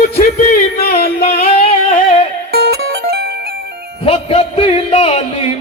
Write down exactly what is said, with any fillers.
कुछ भी ना लाए फकत लाली